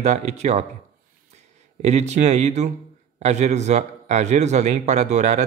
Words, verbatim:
da Etiópia. Ele tinha ido a Jerusalém para adorar a